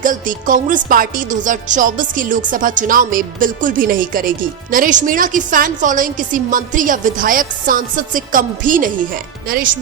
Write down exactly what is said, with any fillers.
गलती कांग्रेस पार्टी दो हज़ार चौबीस की लोकसभा चुनाव में बिल्कुल भी नहीं करेगी। नरेश मीणा की फैन फॉलोइंग किसी मंत्री या विधायक सांसद से कम भी नहीं है। नरेश